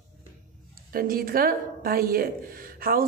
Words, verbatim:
रंजीत का भाई है। हाउस